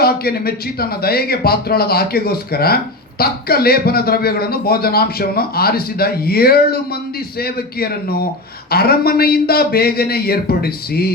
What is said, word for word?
ಆಕೆಯನ್ನು ಮೆಚ್ಚಿ ತನ್ನ ದಯೆಗೆ ಪಾತ್ರಳಾದ ಆಕೆಗೋಸ್ಕರ ತಕ್ಕ ಲೇಪನ ದ್ರವ್ಯಗಳನ್ನು ಭೋಜನಾಂಶವನ್ನು ಆರಿಸಿದ ಏಳು ಮಂದಿ ಸೇವಕಿಯರನ್ನು ಅರಮನೆಯಿಂದ ಬೇಗನೆ ಏರ್ಪಡಿಸಿ